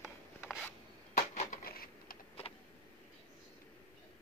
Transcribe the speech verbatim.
(no speech)